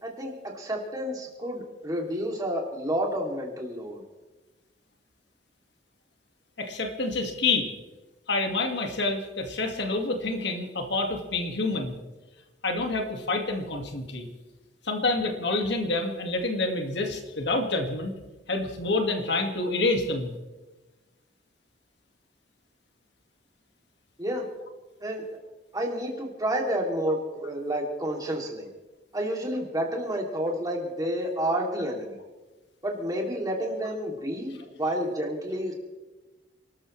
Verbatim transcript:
I think acceptance could reduce a lot of mental load. Acceptance is key. I remind myself that stress and overthinking are part of being human. I don't have to fight them constantly. Sometimes acknowledging them and letting them exist without judgment helps more than trying to erase them. Yeah, and I need to try that more uh, like consciously. I usually battle my thoughts like they are the enemy, but maybe letting them be while gently